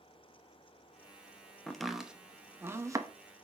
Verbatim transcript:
(no speech)